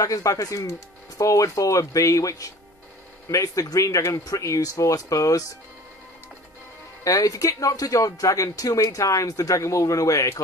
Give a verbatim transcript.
Dragons by pressing forward, forward B, which makes the green dragon pretty useful, I suppose. Uh, if you get knocked with your dragon too many times, the dragon will run away.